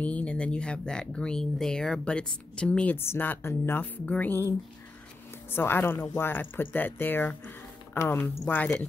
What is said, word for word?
green, and then you have that green there, but it's, to me, it's not enough green. So I don't know why I put that there, um, why I didn't